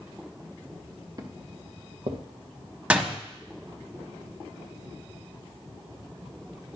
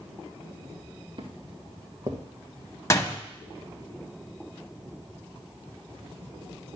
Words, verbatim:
(no speech)